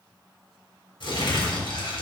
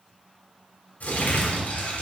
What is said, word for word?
(no speech)